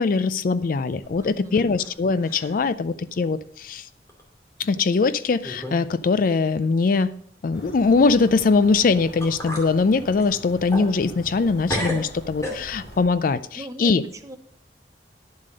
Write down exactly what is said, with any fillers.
расслабляли. Вот это первое, с чего я начала. Это вот такие вот чаечки, Мгм. э, которые мне, э, м может, это самовнушение, конечно, было, но мне казалось, что вот они уже изначально начали мне что-то вот помогать. Ну нет, И почему?